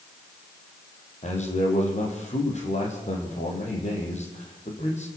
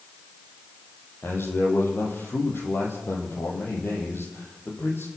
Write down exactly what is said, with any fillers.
As there was no food to last them for many days, the priest